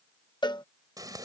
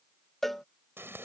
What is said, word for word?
(no speech)